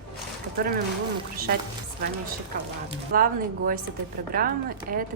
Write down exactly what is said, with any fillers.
которыми мы будем украшать с вами шоколад. Главный гость этой программы — это,